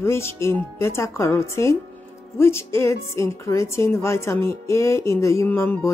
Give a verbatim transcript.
rich in beta carotene, which aids in creating vitamin A in the human body.